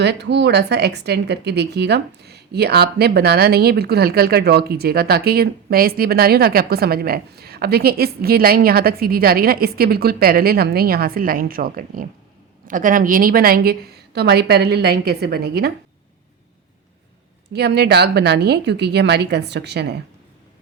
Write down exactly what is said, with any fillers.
जो है थोड़ा सा एक्सटेंड करके देखिएगा। ये आपने बनाना नहीं है, बिल्कुल हल्का हल्का ड्रॉ कीजिएगा, ताकि ये मैं इसलिए बना रही हूँ ताकि आपको समझ में आए। अब देखिए इस ये लाइन यहाँ तक सीधी जा रही है ना, इसके बिल्कुल पैरेलल हमने यहाँ से लाइन ड्रॉ करनी है। अगर हम ये नहीं बनाएंगे तो हमारी पैरेलल लाइन कैसे बनेगी ना। ये हमने डार्क बनानी है क्योंकि ये हमारी कंस्ट्रक्शन है।